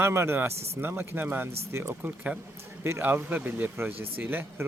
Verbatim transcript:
Marmara Üniversitesi'nde makine mühendisliği okurken bir Avrupa Birliği projesiyle